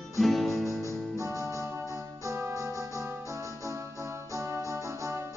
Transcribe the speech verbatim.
(no speech)